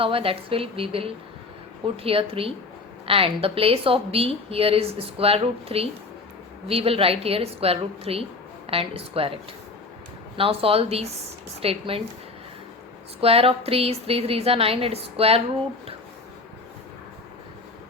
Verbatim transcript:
That's why we will put here three, and the place of b here is square root three. We will write here square root three and square it. Now solve these statement. Square of three is three threes are nine, and square root